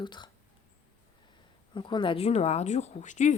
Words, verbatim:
d'autres. Donc on a du noir, du rouge, du